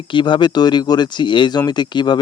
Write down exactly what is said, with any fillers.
কিভাবে তৈরি করেছি, এই জমিতে কিভাবে